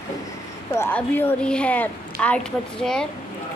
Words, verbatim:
तो अभी हो रही है आठ बज रहे हैं